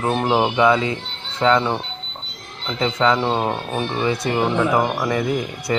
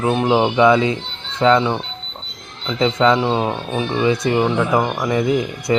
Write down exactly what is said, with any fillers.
రూమ్లో గాలి ఫ్యాను అంటే ఫ్యాను వేసి ఉండటం అనేది చే